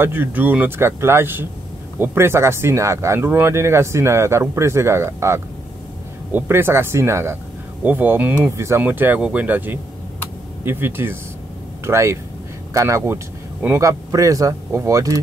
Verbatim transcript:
What you do not ka clash o press aka sina aka andurona tene ka sina aka ru press aka aka o press aka sina aka over move sa motor yako kwenda chi if it is drive kana kuti unoka pressure over what